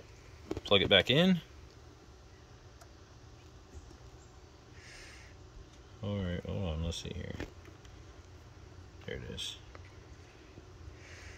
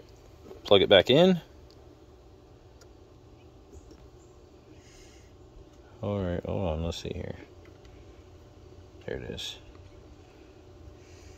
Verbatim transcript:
Plug it back in. All right, hold on, let's see here. There it is.